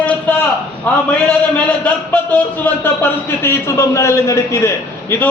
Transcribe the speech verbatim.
ಆ ಮಹಿಳೆಯರ ಮೇಲೆ ದರ್ಪ ತೋರಿಸುವಂತ ಪರಿಸ್ಥಿತಿ ಈ ಸುಬಂನಲ್ಲಿ ನಡೀತಿದೆ. ಇದು